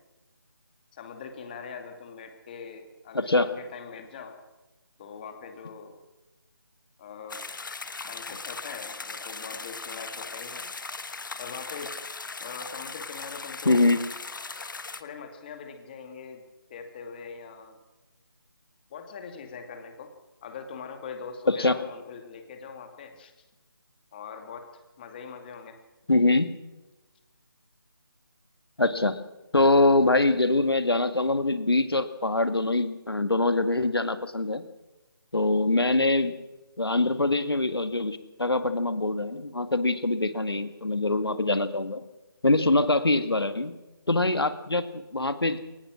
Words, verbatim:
समुद्र किनारे अगर तुम बैठ के अगर अच्छा के टाइम बैठ जाओ तो वहाँ पे जो सनसेट होता है वो तो बहुत देखने लायक होता ही है। और वहाँ पे समुद्र किनारे तुमको थोड़े मछलियाँ भी दिख जाएंगे तैरते हुए, या बहुत सारी चीज़ें करने को। अगर तुम्हारा कोई दोस्त हो अच्छा तो उनको लेके जाओ वहाँ पे, और बहुत मज़े ही मज़े होंगे। अच्छा तो भाई जरूर मैं जाना चाहूंगा, मुझे बीच और पहाड़ दोनों ही दोनों जगह ही जाना पसंद है। तो मैंने आंध्र प्रदेश में जो विशाखापट्टनम आप बोल रहे हैं वहाँ का बीच कभी देखा नहीं, तो मैं जरूर वहाँ पे जाना चाहूंगा। मैंने सुना काफी इस बारे में। तो भाई आप जब वहाँ पे